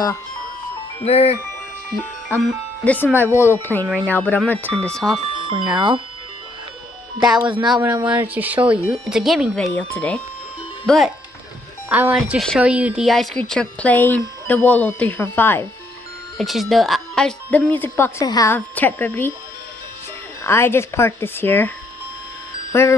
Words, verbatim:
Uh, we're, um, this is my roller plane right now, but I'm gonna turn this off for now. That was not what I wanted to show you. It's a gaming video today, but I wanted to show you the ice cream truck playing the Wolo three four five, which is the uh, the music box I have, Chat Baby. I just parked this here. Whoever